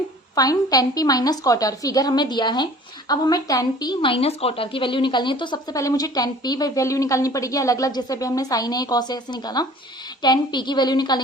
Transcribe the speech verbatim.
Find ten P minus quarter, figure हमें दिया है। अब हमें टेन पी माइनस क्वार्टर की वैल्यू निकालनी है, तो सबसे पहले मुझे टेन पी वैल्यू निकालनी पड़ेगी अलग अलग, जैसे भी हमने साइन ए कॉस ए ऐसे निकाला। टेन पी की वैल्यू निकालेंगे